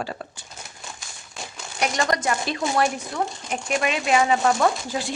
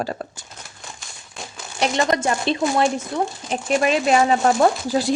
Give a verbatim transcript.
পটাপট এক লগত জাপি সোমোৱাই দিছোঁ একেবাৰে বেয়া নাপাব যদি